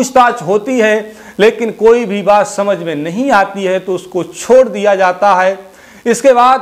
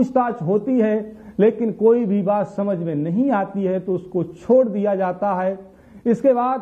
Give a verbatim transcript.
पूछताछ होती है लेकिन कोई भी बात समझ में नहीं आती है तो उसको छोड़ दिया जाता है। इसके बाद